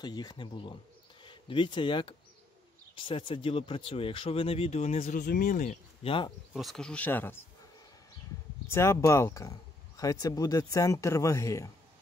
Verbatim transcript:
просто їх не було. Дивіться, як все це діло працює. Якщо ви на відео не зрозуміли, я розкажу ще раз. Ця балка, хай це буде центр ваги.